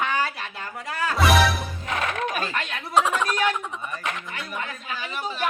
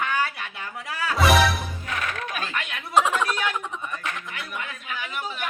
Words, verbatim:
Ah, dadama na! Ay, ano ba naman yan? Ay, wala sa akin ito.